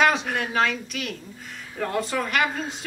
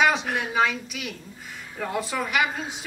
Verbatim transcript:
two thousand nineteen. It also happens to